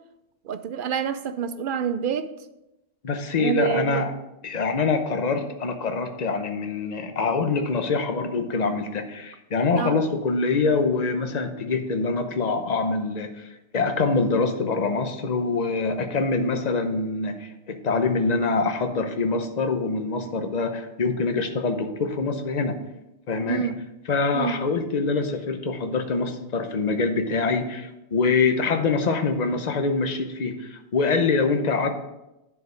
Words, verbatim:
وانت تبقى لاقي نفسك مسؤول عن البيت. بس لا انا، و يعني انا قررت انا قررت يعني من هقول لك نصيحه برضو كده عملتها. يعني انا اه خلصت كليه ومثلا اتجهت ان انا اطلع اعمل اكمل دراستي بره مصر، واكمل مثلا التعليم اللي انا احضر فيه ماستر، ومن الماستر ده يمكن اجي اشتغل دكتور في مصر هنا، فاهماني؟ امم امم فحاولت ان انا سافرت وحضرت ماستر في المجال بتاعي، وحد نصحني بالنصيحه دي ومشيت فيها، وقال لي لو انت